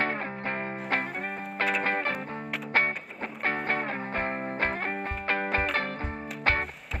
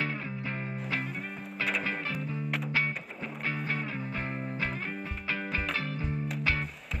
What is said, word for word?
(no speech)